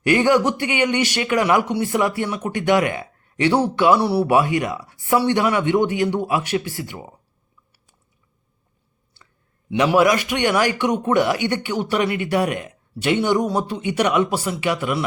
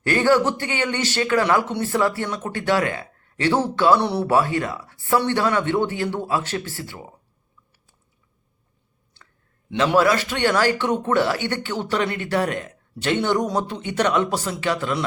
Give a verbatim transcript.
ಈಗ ಗುತ್ತಿಗೆಯಲ್ಲಿ ಶೇಕಡ ನಾಲ್ಕು ಮೀಸಲಾತಿಯನ್ನು ಕೊಟ್ಟಿದ್ದಾರೆ. ಇದು ಕಾನೂನು ಬಾಹಿರ, ಸಂವಿಧಾನ ವಿರೋಧಿ ಎಂದು ಆಕ್ಷೇಪಿಸಿದ್ರು. ನಮ್ಮ ರಾಷ್ಟ್ರೀಯ ನಾಯಕರು ಕೂಡ ಇದಕ್ಕೆ ಉತ್ತರ ನೀಡಿದ್ದಾರೆ. ಜೈನರು ಮತ್ತು ಇತರ ಅಲ್ಪಸಂಖ್ಯಾತರನ್ನ